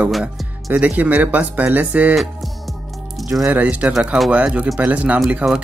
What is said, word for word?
हुआ है। तो ये देखिए मेरे पास पहले से जो है रजिस्टर रखा हुआ है, जो कि पहले से नाम लिखा हुआ